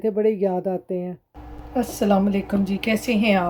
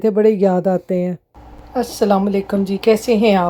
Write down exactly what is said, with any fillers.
थे बड़े याद आते हैं। अस्सलाम वालेकुम जी, कैसे हैं आप?